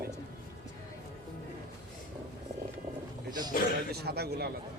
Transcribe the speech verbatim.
এটা সাদা গোলা আলাদা।